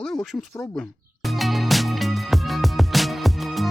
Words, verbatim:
Але, в общем, спробуємо.